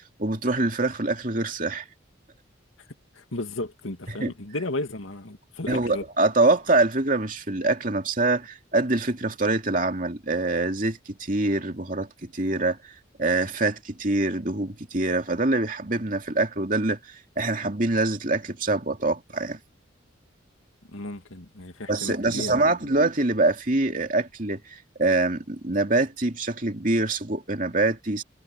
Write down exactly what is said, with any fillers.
وبتروح للفراخ في الاكل غير صحي. بالظبط، انت فاهم الدنيا بايظه مع في الاكل هو ده. اتوقع الفكره مش في الاكله نفسها قد الفكره في طريقه العمل، آه زيت كتير، بهارات كتيره، آه فات كتير، دهون كتيره، فده اللي بيحببنا في الاكل، وده اللي احنا حابين لذة الاكل بسببه اتوقع يعني. ممكن يعني، في بس احتمال بس كبير سمعت برضه. دلوقتي اللي بقى فيه اكل آم، نباتي بشكل كبير، سجق نباتي.